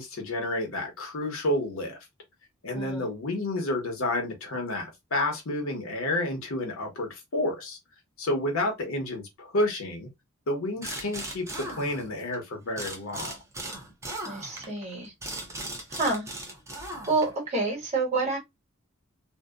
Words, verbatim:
to generate that crucial lift. And then the Mm. wings are designed to turn that fast moving air into an upward force. So without the engines pushing, the wings can't keep the plane in the air for very long. I see. Huh. Well, okay, so what